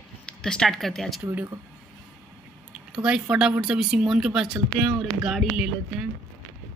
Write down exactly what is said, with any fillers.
तो स्टार्ट करते हैं आज की वीडियो को। तो गाइस फटाफट से अभी सिमोन के पास चलते हैं और एक गाड़ी ले लेते हैं।